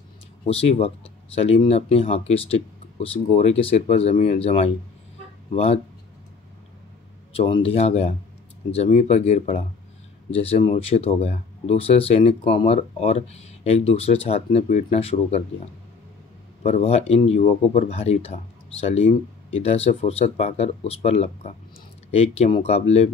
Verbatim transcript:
उसी वक्त सलीम ने अपनी हॉकी स्टिक उस गोरे के सिर पर जमी जमाई। वह चौंधिया गया, जमीन पर गिर पड़ा, जैसे मूर्छित हो गया। दूसरे सैनिक को अमर और एक दूसरे छात्र ने पीटना शुरू कर दिया, पर वह इन युवकों पर भारी था। सलीम इधर से फुर्सत पाकर उस पर लपका। एक के मुकाबले